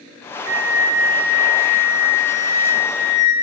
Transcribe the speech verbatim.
(no speech)